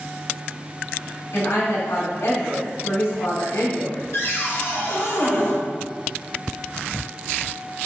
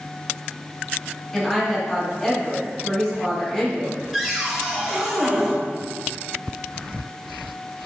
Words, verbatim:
And I had thought of Edward, Marie's father and yours. Oh.